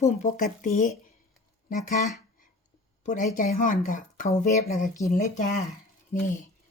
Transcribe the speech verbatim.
ภูมิปกตินะคะผู้ใดใจห้อนก็เข้าเวฟแล้วก็กินเลยจ้านี่